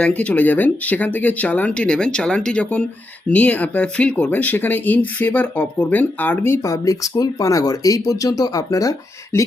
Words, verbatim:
ব্যাংকে চলে যাবেন, সেখান থেকে চালানটি নেবেন। চালানটি যখন নিয়ে আপনারা ফিল করবেন, সেখানে ইন ফেভার অফ করবেন আর্মি পাবলিক স্কুল পানাগড়, এই পর্যন্ত আপনারা